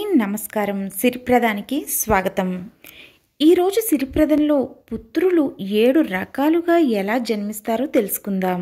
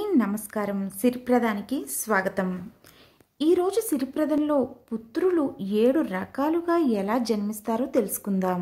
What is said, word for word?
నమస్కారం. సిరిప్రదానికి స్వాగతం. ఈరోజు సిరిప్రదంలో పుత్రులు ఏడు రకాలుగా ఎలా జన్మిస్తారో తెలుసుకుందాం.